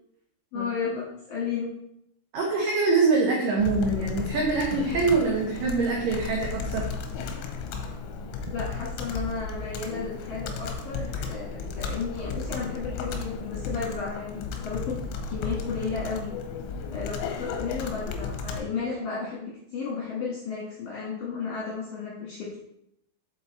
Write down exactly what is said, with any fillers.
آه يلا اسأليني. أكتر حاجة بالنسبة للأكل عموما، يعني بتحب الأكل الحلو ولا بتحب الأكل الحادق أكتر؟ لا حاسة ان انا ميالة للحادق اكتر، لاني بصي انا بحب الحلو جدا بس بجزع يعني لو باكل كميات قليلة قوي. لو الاكل قليل بجزع. المالح بقى بحب كتير وبحب السناكس بقى، يعني طول ما انا قاعدة مثلا ناكل شيبس